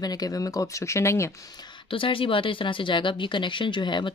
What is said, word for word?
मैंने कहा मैं कोई ऑब्स्ट्रक्शन नहीं है। तो सारी सी बात है, इस तरह से जाएगा। अब ये कनेक्शन जो है